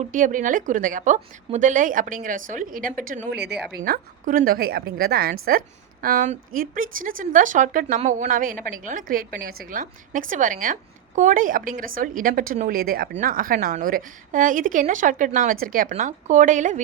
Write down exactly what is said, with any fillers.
குட்டி அப்படின்னாலே குறுந்தொகை. அப்போது முதலை அப்படிங்கிற சொல் இடம்பெற்ற நூல் எது அப்படின்னா குறுந்தொகை அப்படிங்கிறத ஆன்சர். இப்படி சின்ன சின்னதாக ஷார்ட்கட் நம்ம ஓனாகவே என்ன பண்ணிக்கலாம்னு க்ரியேட் பண்ணி வச்சுக்கலாம். நெக்ஸ்ட் பாருங்கள், கோடை அப்படிங்கிற சொல் இடம்பெற்ற நூல் எது அப்படின்னா அகநானூறு. இதுக்கு என்ன ஷார்ட்கட் நான் வச்சுருக்கேன் அப்படின்னா கோடையில்